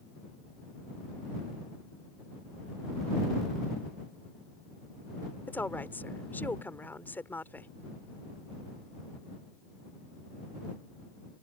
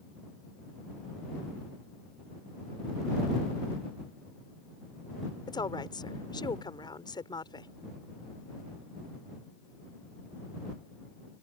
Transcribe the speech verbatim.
It's all right, sir. She will come round, said Matvey.